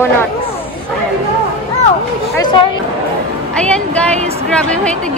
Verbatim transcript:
Donuts. Ayan. Ay, sorry. Ayan guys, grabe may tigil.